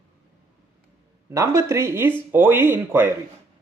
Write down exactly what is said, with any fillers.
Number three is O E inquiry.